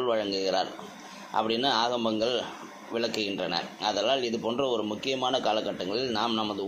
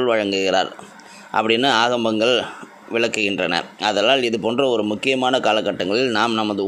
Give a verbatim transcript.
வழங்குகிறார் அப்படின்னு ஆகமங்கள் விளக்குகின்றன. அதனால் இது போன்ற ஒரு முக்கியமான காலகட்டங்களில் நாம் நமது